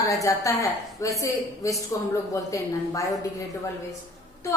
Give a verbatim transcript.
जाता है वैसे वेस्ट को हम लोग बोलते हैं नॉन बायोडिग्रेडेबल वेस्ट।